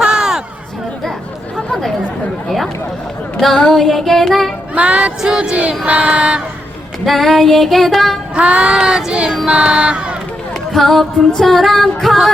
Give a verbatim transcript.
한 번 더 연습해볼게요. 너에게 날 맞추지 마, 나에게 더 바라지 마, 거품처럼 커